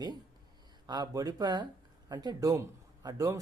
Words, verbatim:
ఆ బొడిప అంటే డోమ్, ఆ డోమ్